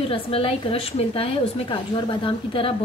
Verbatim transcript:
rasmalai crush मिलता है उसमें काजू और बादाम की तरह